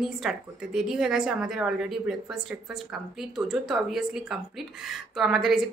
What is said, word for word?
Start করতে দেরি হয়ে গেছে আমাদের অলরেডি ব্রেকফাস্ট ব্রেকফাস্ট কমপ্লিট, তোজোর তো অবভিয়াসলি কমপ্লিট। তো আমাদের এই যে